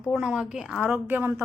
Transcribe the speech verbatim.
ಪೂರ್ಣವಾಗಿ ಆರೋಗ್ಯವಂತ